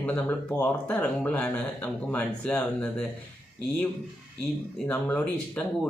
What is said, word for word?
ഇപ്പം നമ്മൾ പുറത്തിറങ്ങുമ്പോഴാണ് നമുക്ക് മനസ്സിലാവുന്നത് ഈ ഈ നമ്മളോട് ഇഷ്ടം